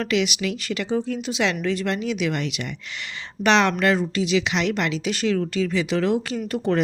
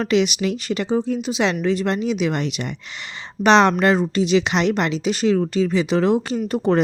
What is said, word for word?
Test নেই, সেটাকেও কিন্তু স্যান্ডউইচ বানিয়ে দেওয়াই যায়। বা আমরা রুটি যে খাই বাড়িতে, সেই রুটির ভেতরেও কিন্তু করে